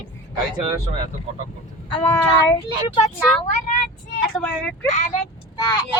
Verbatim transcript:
গাড়ি চালানোর সময় এত কটক করতে আমার ট্রিপ আছে এত বড় ট্রিপ আরেকটা